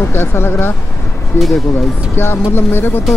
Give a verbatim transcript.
कैसा लग रहा है ये देखो गाइस। क्या मतलब मेरे को तो